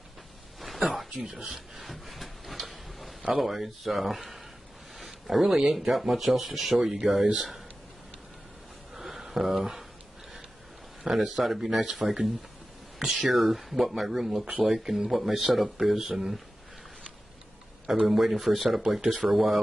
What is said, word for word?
Oh, Jesus. Otherwise, uh, I really ain't got much else to show you guys. Uh, I just thought it'd be nice if I could share what my room looks like and what my setup is, and I've been waiting for a setup like this for a while.